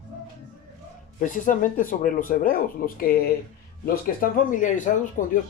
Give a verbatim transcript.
precisamente sobre los hebreos, los que, los que están familiarizados con Dios.